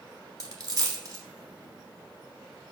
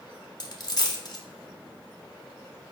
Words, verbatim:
(no speech)